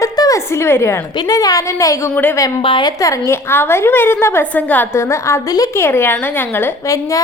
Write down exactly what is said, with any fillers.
അടുത്ത ബസ്സിൽ വരികയാണ്. പിന്നെ ഞാനും നൈഗും കൂടി വെമ്പായത്തിറങ്ങി അവർ വരുന്ന ബസ്സും കാത്തുനിന്ന് അതിൽ കയറിയാണ് ഞങ്ങൾ വെഞ്ഞാ